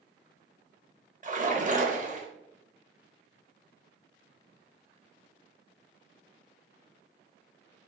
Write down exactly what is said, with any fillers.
(no speech)